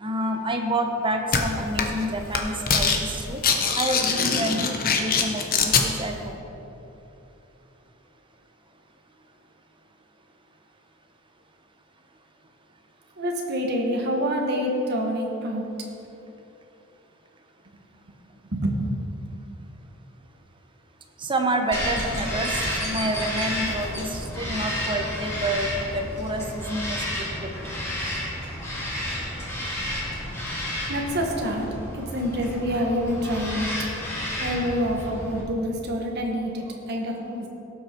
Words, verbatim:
Um, I bought back some amazing Japanese spices too. I have been trying to prepare some of the dishes at home. That's great idea. How are they turning out? Some are better than others. My ramen broth is still not quite there, but the tempura seasoning is pretty good. That's a start. It's impressive you have even tried it. I will offer go to the restaurant and eat it. Kind of